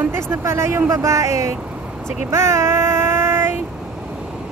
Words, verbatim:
Contest na pala yung babae. Sige, bye!